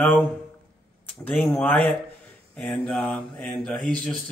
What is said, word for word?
know Dean Wyatt, and um, and uh, he's just